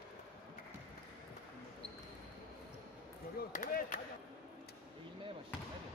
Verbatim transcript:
Görüyor. Evet. Hadi. Eğilmeye başladı. Hadi.